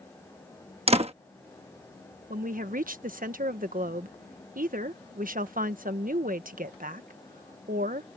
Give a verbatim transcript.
When we have reached the center of the globe, either we shall find some new way to get back, or